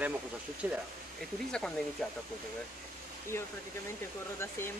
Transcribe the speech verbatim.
Vedremo cosa succederà. E tu Lisa quando hai iniziato a correre? Io praticamente corro da sempre.